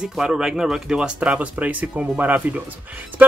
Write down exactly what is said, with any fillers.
E claro, o Ragnarok deu as travas para esse combo maravilhoso. Espero